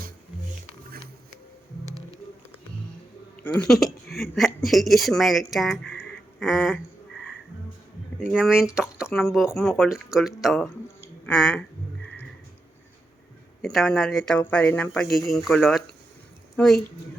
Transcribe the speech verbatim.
Nag-smile ka. Ha? Tignan mo yung tok-tok ng buhok mo, kulot-kulot to. Ha? Litaw na litaw pa rin ang pagiging kulot. Uy,